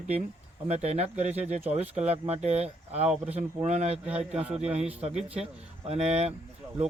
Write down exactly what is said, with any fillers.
team અમે તૈનાત કરી છે, જે ચોવીસ કલાક માટે આ ઓપરેશન પૂર્ણ ન થાય ત્યાં સુધી અહીં સ્થગિત છે અને લોકો